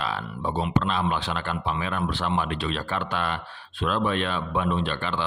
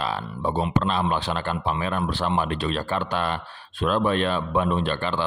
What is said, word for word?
Bagong pernah melaksanakan pameran bersama di Yogyakarta, Surabaya, Bandung, Jakarta,